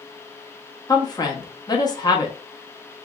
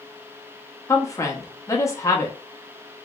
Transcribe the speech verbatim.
Come, friend, let us have it.